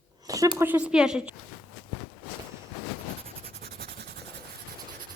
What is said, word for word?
Szybko się spieszyć.